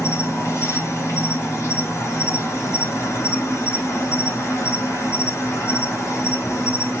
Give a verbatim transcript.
(no speech)